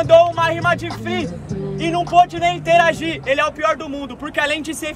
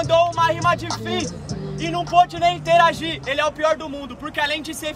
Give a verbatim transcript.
mandou uma rima de fim e não pôde nem interagir. Ele é o pior do mundo, porque além de ser